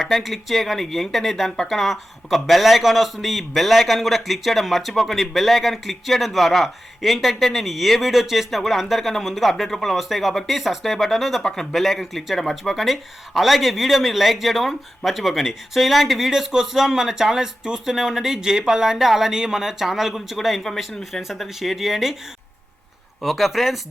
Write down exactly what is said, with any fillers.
Button click చేయగానే వెంటనే దాని పక్కన ఒక బెల్ ఐకాన్ వస్తుంది. ఈ బెల్ ఐకాన్ కూడా క్లిక్ చేయడం మర్చిపోకండి. బెల్ ఐకాన్ క్లిక్ చేయడం ద్వారా ఏంటంటే నేను ఏ వీడియో చేసినా కూడా అందరికన్నా ముందుగా అప్డేట్ రూపంలో వస్తాయి. కాబట్టి సబ్స్క్రైబ్ బటన్ పక్కన బెల్ ఐకాన్ క్లిక్ చేయడం మర్చిపోకండి. అలాగే వీడియో మీరు లైక్ చేయడం మర్చిపోకండి. సో ఇలాంటి వీడియోస్ కోసం మన ఛానల్ చూస్తూనే ఉండండి జైపాల్ ల్యాండ్. అలానే మన ఛానల్ గురించి కూడా ఇన్ఫర్మేషన్ మీ ఫ్రెండ్స్ అందరికీ షేర్ చేయండి. Okay friends.